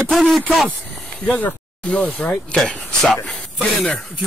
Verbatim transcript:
Put me in cuffs. You guys are f***ing notice, right? Okay, stop. Okay. Get in there.